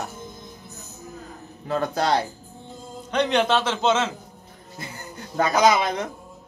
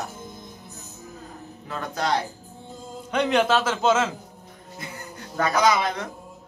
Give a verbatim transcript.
নটা চাই। হাই মিয়া তাড়াতাড়ি পড়েন। ঢাকা দাও আমাদের।